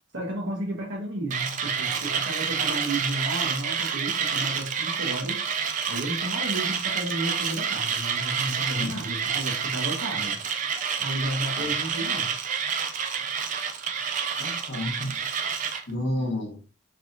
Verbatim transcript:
Só que eu não consegui ir pra academia. Tipo, eu acabei de trabalhar no dia lá, eu não consegui, eu trabalhava às cinco horas. Aí eu não tinha mais livro pra academia segunda tarde, né? Eu não consegui fazer nada. Aí eu ficava lotado. Aí eu já hoje não sei não. Tá certo. No,